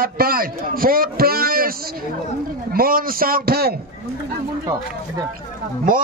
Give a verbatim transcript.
ไปโฟร์ไพรส์มอนซองพง